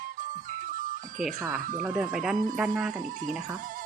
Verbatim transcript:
โอเคค่ะเดี๋ยวเราเดินไปด้านด้านหน้ากันอีกทีนะคะ